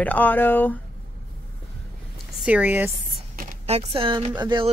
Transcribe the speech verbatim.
Auto, Sirius X M available.